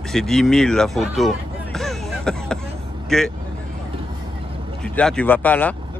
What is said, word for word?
C'est dix mille la photo. Que tu, ah, tu vas pas là?